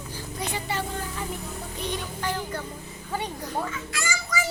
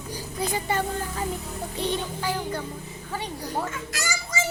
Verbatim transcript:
Kaysa tago lang kami, mag-iinom tayong gamot. Haring gamot. Alam ko